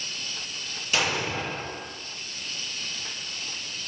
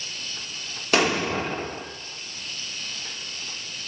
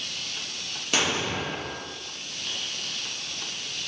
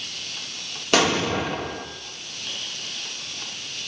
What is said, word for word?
(no speech)